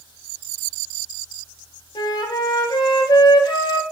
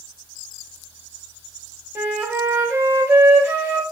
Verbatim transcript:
(no speech)